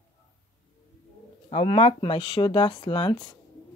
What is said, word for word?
I'll mark my shoulder slant